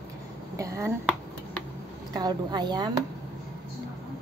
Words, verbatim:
dan kaldu ayam